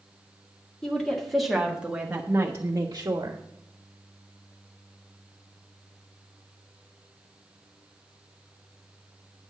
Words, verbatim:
He would get Fisher out of the way that night and make sure.